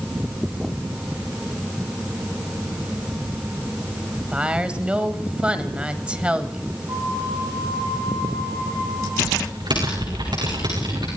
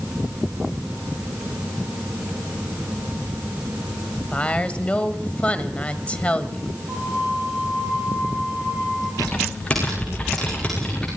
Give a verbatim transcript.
Fire's no funnin', I tell you.